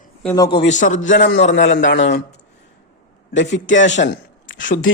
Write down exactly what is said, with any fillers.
ഇത് നോക്കൂ, വിസർജനം എന്ന് പറഞ്ഞാൽ എന്താണ്? ഡെഫിക്കേഷൻ, ശുദ്ധി